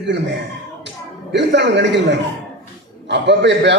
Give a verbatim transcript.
இருக்கணுமே, எழுத்தாளர் கணிக்கணும். அப்பப்ப